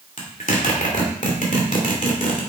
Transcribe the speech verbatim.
(no speech)